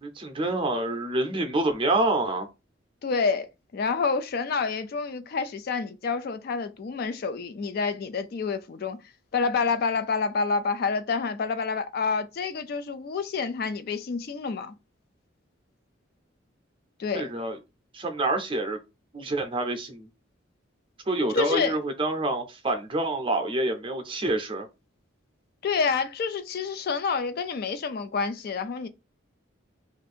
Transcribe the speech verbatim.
这竞争好像人品不怎么样啊。对，然后沈老爷终于开始向你教授他的独门手艺，你在你的地位府中，巴拉巴拉巴拉巴拉巴拉巴还了，但还巴拉巴拉巴啊，这个就是诬陷他你被性侵了嘛？对，这个上面哪儿写着诬陷他被性？说有朝一日会当上反正老爷也没有妾室。对啊，就是其实沈老爷跟你没什么关系，然后你